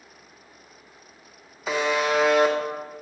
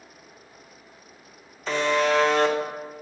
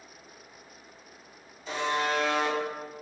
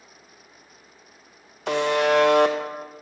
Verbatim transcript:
(no speech)